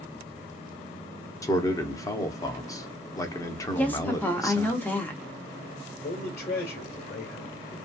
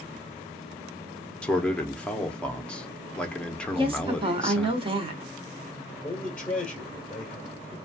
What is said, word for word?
sorted in foul thoughts, like an internal yes, melody. Yes, Papa, I know that. Only treasure that they have.